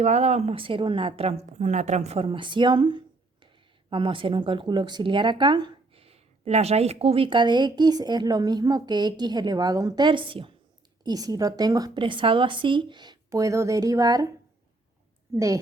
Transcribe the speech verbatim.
Vamos a hacer una, una transformación. Vamos a hacer un cálculo auxiliar acá. La raíz cúbica de x es lo mismo que x elevado a un tercio. Y si lo tengo expresado así, puedo derivar de